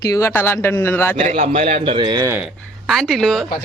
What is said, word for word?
queue కట్టాలంటాను రాత్రి అమ్మాయిలే అంటారు ఆంటీలు